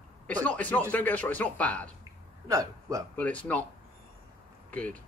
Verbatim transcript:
It's but not. It's not. Just... Don't get us wrong. It's not bad. No. Well, but it's not good.